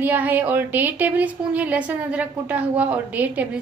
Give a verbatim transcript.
लिया है और डेढ़ टेबल स्पून है लहसुन अदरक कूटा हुआ और डेढ़ टेबल